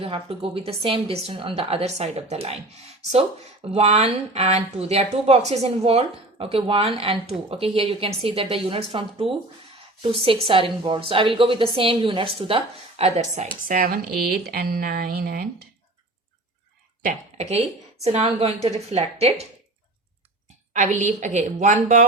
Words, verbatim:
you have to go with the same distance on the other side of the line. So one and two, there are two boxes involved. Okay, one and two. Okay, here you can see that the units from two to six are involved. So I will go with the same units to the other side. seven, eight and nine and ten. Okay, so now I'm going to reflect it. I will leave, okay, one box.